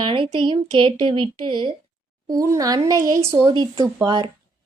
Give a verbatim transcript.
அனைத்தையும் கேட்டுவிட்டு உன் அன்னையை சோதித்துப் பார்.